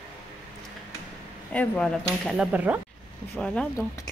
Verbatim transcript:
Et voilà, donc elle a barra. Voilà, donc